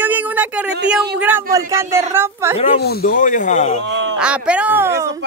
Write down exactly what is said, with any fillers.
Yo vi en una carretilla un gran volcán de ropa. Pero abundó, hija. Ah, pero...